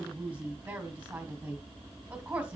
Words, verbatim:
who's very decidedly, of course